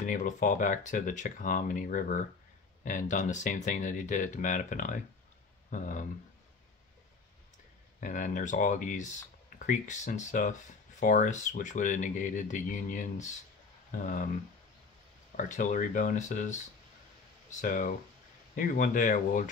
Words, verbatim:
been able to fall back to the Chickahominy River and done the same thing that he did at the Mattaponi. Um, and then there's all these creeks and stuff, forests, which would have negated the Union's um, artillery bonuses. So maybe one day I will